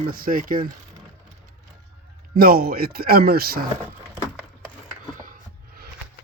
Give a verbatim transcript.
Mistaken. No, it's Emerson.